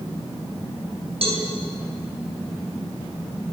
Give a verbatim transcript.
(no speech)